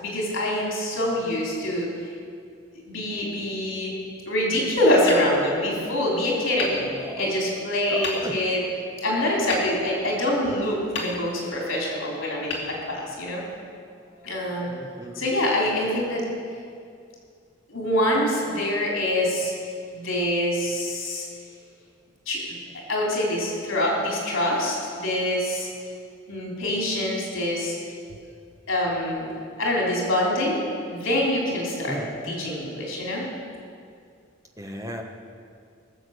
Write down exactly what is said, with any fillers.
because I am so used to be be ridiculous around them, be full, be a kid, and just play kid. I'm not exactly. I, I don't look the most professional when I'm in a class, you know. Um, so yeah, I, I think that once there is this, tr- I would say this thr- this trust, this mm, patience, this um, I don't know, this bonding, then you can start teaching English. You know. Yeah.